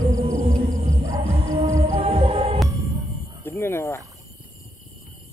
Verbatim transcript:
Chính này nè.